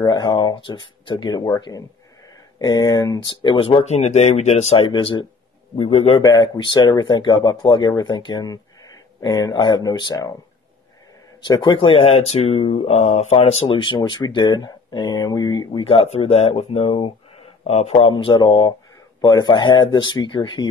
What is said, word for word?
figure out how to to get it working. And it was working the day we did a site visit. We would go back, we set everything up, I plug everything in, and I have no sound. So quickly I had to uh, find a solution, which we did, and we, we got through that with no uh, problems at all. But if I had this speaker here,